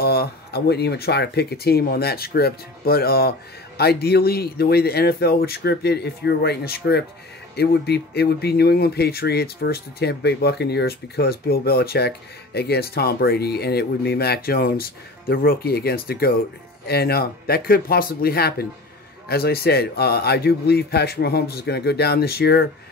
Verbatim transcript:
uh, I wouldn't even try to pick a team on that script. But uh, ideally, the way the N F L would script it, if you're writing a script, it would be it would be New England Patriots versus the Tampa Bay Buccaneers because Bill Belichick against Tom Brady, and it would be Mac Jones, the rookie, against the GOAT. And uh, that could possibly happen. As I said, uh, I do believe Patrick Mahomes is going to go down this year.